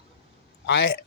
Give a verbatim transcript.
I